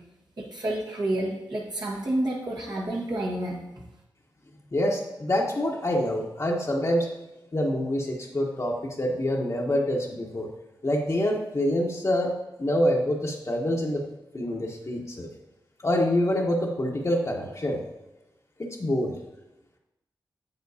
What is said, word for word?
It felt real, like something that could happen to anyone. Yes, that's what I love. And sometimes the movies explore topics that we have never touched before. Like their films are now about the struggles in the film industry itself, or even about the political corruption. It's bold.